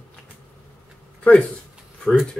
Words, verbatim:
Place is fruity.